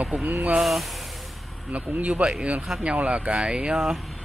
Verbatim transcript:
Nó cũng nó cũng như vậy, khác nhau là cái